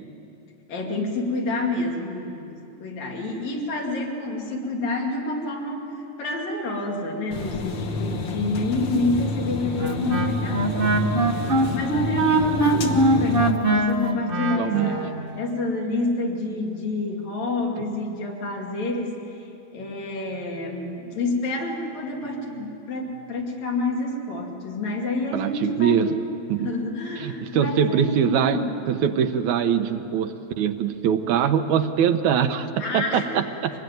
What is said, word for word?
É, tem que se cuidar mesmo. Tem que se cuidar. E, e fazer com, se cuidar de uma forma prazerosa, né? No sentido de nem, nem perceber que aquilo é uma obrigação. Mas, Mariana, falando sobre aquilo que você compartilhou, essa, essa lista de, de hobbies e de afazeres, é, espero poder parti- pra- praticar mais esportes. Mas aí a gente Pratico vai. mesmo. Se você Mas precisar, se você precisar ir de um posto perto do seu carro, eu posso tentar.